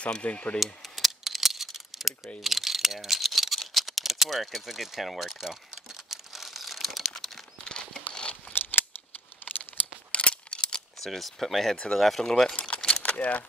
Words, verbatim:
something pretty, pretty crazy. Yeah, it's work. It's a good kind of work, though. So just put my head to the left a little bit. Yeah.